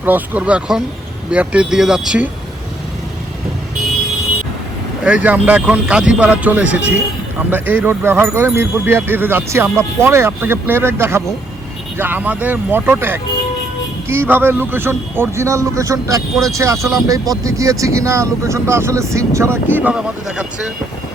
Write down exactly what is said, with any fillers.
Cross করবো এখন, বিআরটির দিকে যাচ্ছি। এই যে আমরা এখন কাজীপাড়া চলে এসেছি। আমরা এই রোড ব্যবহার করে মিরপুর বিআরটিতে যাচ্ছি। আমরা পরে আপনাকে প্লেব্যাক দেখাবো যে আমাদের মোটো ট্যাগ কীভাবে লোকেশন, অরিজিনাল লোকেশন ট্যাগ করেছে, আসলে আমরা এই পথ দিয়ে গিয়েছি কিনা, লোকেশনটা আসলে সিম ছাড়া কীভাবে আমাদের দেখাচ্ছে।